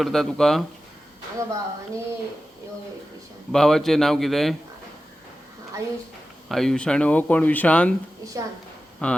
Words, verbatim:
करता तुका भावाचे नाव कितें? आयुष. आयुष. आणि हो कोण? विशांत. ईशान.